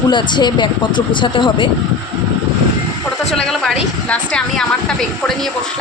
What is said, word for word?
School আছে, ব্যাগপত্র গুছাতে হবে। ওরা তো চলে গেল বাড়ি। লাস্টে আমি আমারটা বেক করে নিয়ে বসলাম।